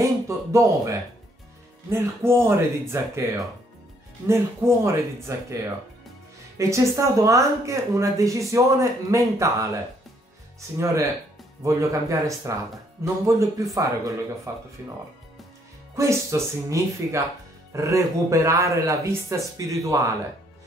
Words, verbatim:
Dove? Nel cuore di Zaccheo. Nel cuore di Zaccheo. E c'è stata anche una decisione mentale. Signore, voglio cambiare strada. Non voglio più fare quello che ho fatto finora. Questo significa recuperare la vista spirituale.